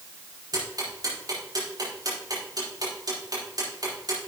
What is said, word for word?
(no speech)